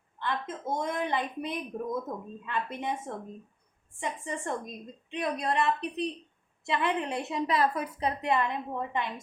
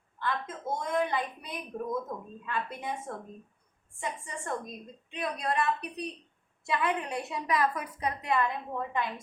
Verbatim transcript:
आपके overall life में growth होगी, हैप्पीनेस होगी, सक्सेस होगी, विक्ट्री होगी। और आप किसी चाहे रिलेशन पे एफर्ट्स करते आ रहे हैं बहुत टाइम